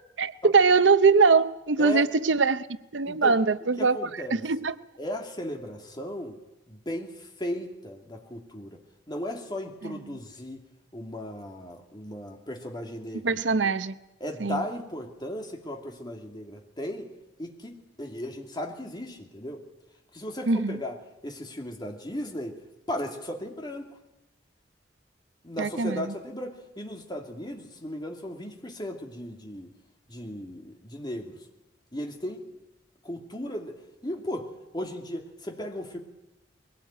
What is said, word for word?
Daí eu não vi, não. Inclusive, é... se tu tiver vídeo, tu me então, manda, por favor. Acontece? É a celebração bem feita da cultura. Não é só introduzir uma, uma personagem negra. Um personagem. É sim. dar a importância que uma personagem negra tem e que e a gente sabe que existe, entendeu? Porque se você for uhum. pegar esses filmes da Disney, parece que só tem branco. Na é sociedade só tem branco. E nos Estados Unidos, se não me engano, são vinte por cento de, de, de, de negros. E eles têm cultura... E, pô, hoje em dia, você pega um filme...